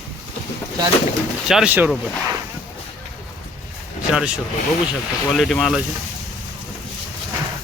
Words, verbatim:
चारशे रुपये चारशे रुपये बघू शकता क्वालिटी मालाची.